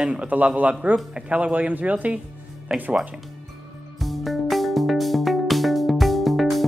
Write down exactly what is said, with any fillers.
And with the Level Up Group at Keller Williams Realty. Thanks for watching.